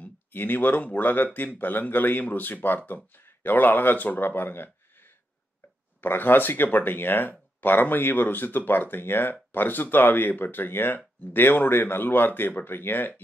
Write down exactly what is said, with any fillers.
இனிவரும் உலகத்தின் பலன்களையும் ருசி பார்த்தோம். எவ்வளவு அழகா சொல்றா பாருங்க. பிரகாசிக்கப்பட்டீங்க, பரம ஈவை ருசித்து பார்த்தீங்க, பரிசுத்த ஆவியை பெற்றீங்க, தேவனுடைய நல்வார்த்தையை பெற்றீங்க.